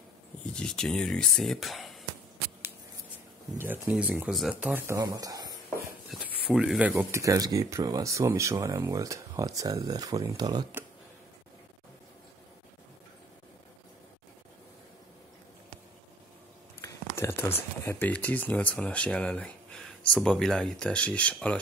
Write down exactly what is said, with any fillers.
Így is gyönyörű, szép. Mindjárt nézzünk hozzá a tartalmat. Tehát full üvegoptikás gépről van szó, ami soha nem volt hatszázezer forint alatt. Tehát az E P tíz nyolcvanas jelenleg szobavilágítás és alacsony